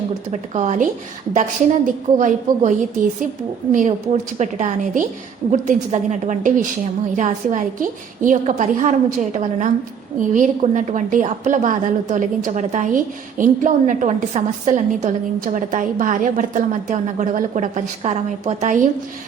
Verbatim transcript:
గుర్తుపెట్టుకోవాలి. దక్షిణ దిక్కు వైపు గొయ్యి తీసి మీరు పూడ్చిపెట్టడం అనేది గుర్తించదగినటువంటి విషయము. ఈ రాశి వారికి ఈ యొక్క పరిహారము చేయటం వలన వీరికి ఉన్నటువంటి అప్పుల బాధలు తొలగించబడతాయి. ఇంట్లో ఉన్నటువంటి సమస్యలన్నీ తొలగించబడతాయి. భార్యాభర్తల మధ్య ఉన్న గొడవలు కూడా పరిష్కారం అయిపోతాయి.